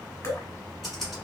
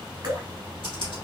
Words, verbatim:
(no speech)